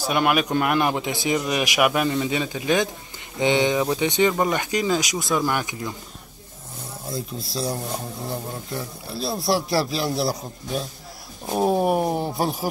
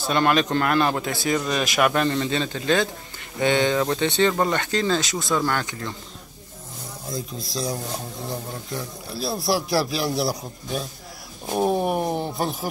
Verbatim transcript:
السلام عليكم. معنا ابو تيسير شعبان من مدينه الليث. ابو تيسير بالله احكي لنا شو صار معك اليوم؟ عليكم السلام ورحمه الله وبركاته. اليوم صار كان في عندنا خطبه، وفي الخطبه